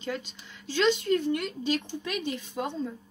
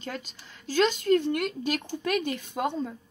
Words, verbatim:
Je suis venue découper des formes